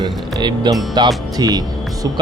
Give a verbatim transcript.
એકદમ તાપથી સુકા